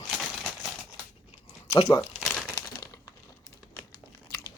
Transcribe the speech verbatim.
That's right.